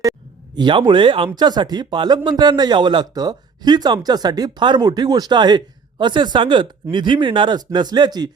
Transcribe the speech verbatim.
यामुळे आमच्यासाठी पालकमंत्र्यांना यावं लागतं, हीच आमच्यासाठी फार मोठी गोष्ट आहे असे सांगत निधी मिळणार नसल्याची